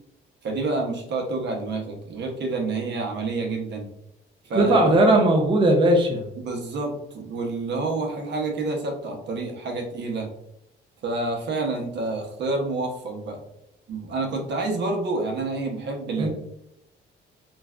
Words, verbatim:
فدي بقى مش هتقعد توجع دماغك، غير كده ان هي عمليه جدا. ف قطع غيارها موجودة يا باشا. بالظبط، واللي هو حاجه حاجة كده ثابته على الطريق، حاجه تقيله. ففعلا انت اختيار موفق بقى. انا كنت عايز برضو، يعني انا ايه بحب